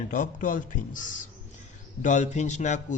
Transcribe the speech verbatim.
of dolphins. Dolphins na